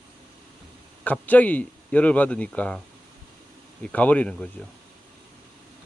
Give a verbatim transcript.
갑자기 열을 받으니까 가버리는 거죠.